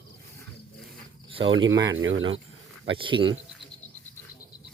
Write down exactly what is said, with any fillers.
โซนี่ม่านอยู่เนาะปลาขิง